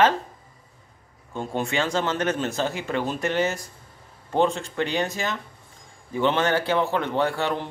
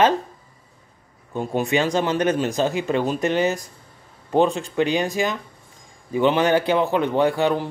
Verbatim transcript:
con confianza, mándeles mensaje y pregúnteles por su experiencia. De igual manera aquí abajo les voy a dejar un